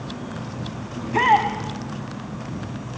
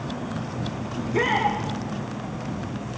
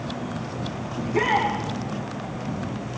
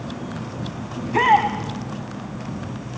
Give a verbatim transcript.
(no speech)